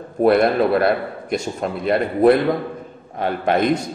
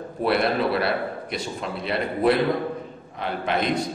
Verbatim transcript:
puedan lograr que sus familiares vuelvan al país